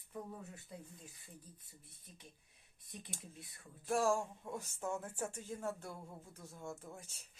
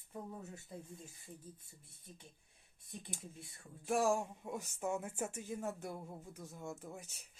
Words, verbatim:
Положиш та й будеш сидіти собі, стільки, стільки тобі схочеш. Да, останеться, тоді надовго буду згадувати.